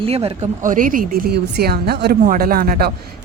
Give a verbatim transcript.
വലിയവർക്കും ഒരേ രീതിയിൽ യൂസ് ചെയ്യാവുന്ന ഒരു മോഡലാണ് കേട്ടോ.